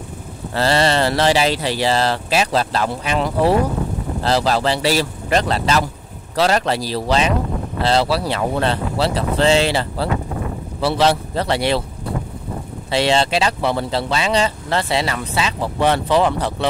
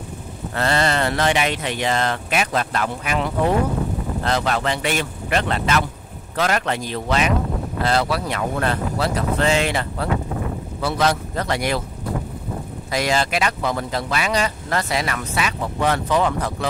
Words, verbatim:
À, nơi đây thì à, các hoạt động ăn uống à, vào ban đêm rất là đông, có rất là nhiều quán, à, quán nhậu nè, quán cà phê nè, quán vân vân, rất là nhiều. Thì à, cái đất mà mình cần bán á, nó sẽ nằm sát một bên phố ẩm thực luôn.